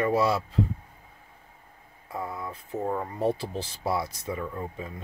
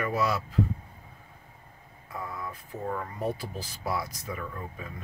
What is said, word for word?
show up uh, for multiple spots that are open.